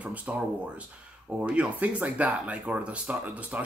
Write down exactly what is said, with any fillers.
from Star Wars, or, you know, things like that, like, or the Star, the Star